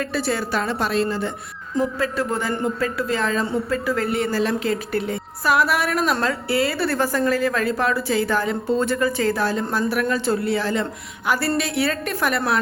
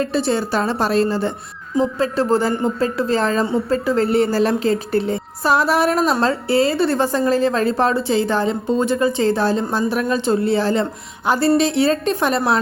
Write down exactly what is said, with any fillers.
മുപ്പെട്ട് ചേർത്താണ് പറയുന്നത്. മുപ്പെട്ട് ബുധൻ, മുപ്പെട്ട് വ്യാഴം, മുപ്പെട്ട് വെള്ളി എന്നെല്ലാം കേട്ടിട്ടില്ലേ? സാധാരണ നമ്മൾ ഏത് ദിവസങ്ങളിലെ വഴിപാട് ചെയ്താലും പൂജകൾ ചെയ്താലും മന്ത്രങ്ങൾ ചൊല്ലിയാലും അതിൻ്റെ ഇരട്ടി ഫലമാണ്